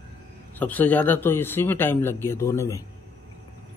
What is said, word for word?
सबसे ज़्यादा तो इसी में टाइम लग गया धोने में।